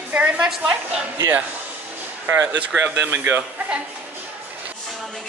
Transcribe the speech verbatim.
very much like them. Yeah. All right, let's grab them and go. Okay.